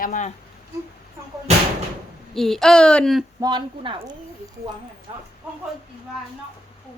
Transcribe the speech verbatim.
เอามาของคนอีเอิญมอนกูน่ะอู้อีพวงเนาะของคนกินหวานเนาะ